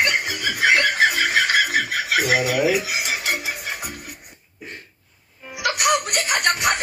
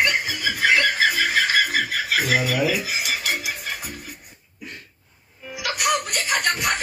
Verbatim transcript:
You alright?